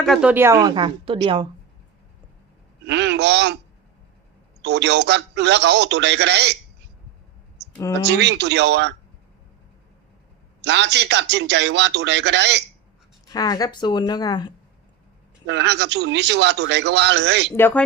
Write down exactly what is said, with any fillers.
ก็ตัวเดียวอะค่ะตัวเดียวอืมบอตัวเดียวก็เลือกเอาตัวใดก็ได้มันจะวิ่งตัวเดียวอะนาที่ตัดสินใจว่าตัวใดก็ได้ห้ากับศูนย์แล้วค่ะเออห้ากับศูนย์นี่ชื่อว่าตัวใดก็ว่าเลยเดี๋ยวค่อย